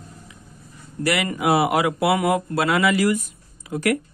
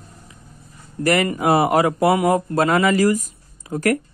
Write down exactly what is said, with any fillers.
then uh, or a palm of banana leaves. Okay.